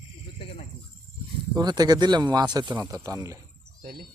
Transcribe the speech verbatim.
উপর থেকে নাকি উপর থেকে দিলে মাছ হইতো না তো টানলে তাইলে